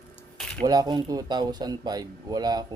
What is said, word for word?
Wala akong two thousand five, wala akong